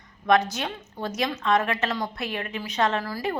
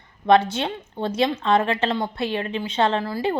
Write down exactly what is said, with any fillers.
వర్జ్యం ఉదయం ఆరు గంటల ముప్పై ఏడు నిమిషాల నుండి